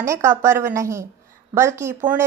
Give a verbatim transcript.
आने का पर्व नहीं बल्कि पुण्य